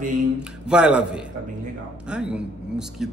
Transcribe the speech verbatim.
Bem, vai lá ver. Tá bem legal. Ai, um mosquito.